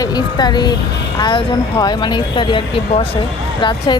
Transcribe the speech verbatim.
ইফতারি আয়োজন হয়, মানে ইফতারি আর কি বসে। রাজশাহী